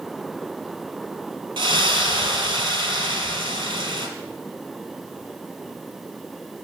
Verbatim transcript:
(no speech)